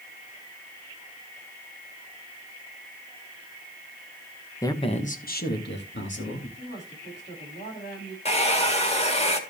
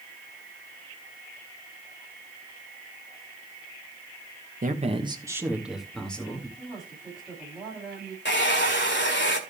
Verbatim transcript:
Their beds should, if possible. He must have fixed up a lot of them.